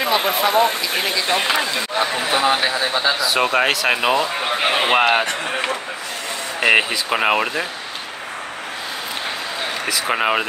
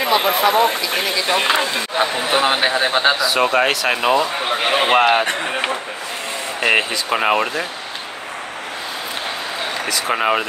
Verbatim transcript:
So guys, I know what uh, he's gonna order. He's gonna order